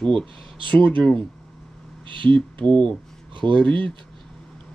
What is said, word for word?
Вот. Содиум, хипохлорид,